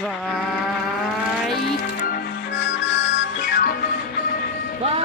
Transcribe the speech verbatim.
Bye.